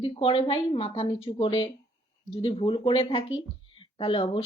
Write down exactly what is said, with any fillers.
যদি করে ভাই মাথা নিচু করে, যদি ভুল করে থাকি তাহলে অবশ্যই